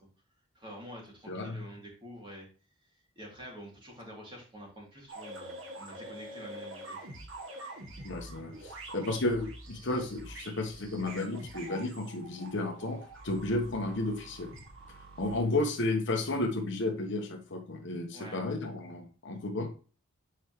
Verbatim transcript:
Contrairement à être tranquille, on découvre et et après, bon, on peut toujours faire des recherches pour en apprendre plus, tu vois? On on est déconnecté maintenant au foot. Ouais, c'est vrai. Bah, parce que, tu vois, c'est je sais pas si c'est comme à Bali, parce que Bali, quand tu veux visiter un temple, tu es obligé de prendre un guide officiel. En en gros, c'est une façon de t'obliger à payer à chaque fois, quoi et c'est Ouais. pareil en en Cambodge?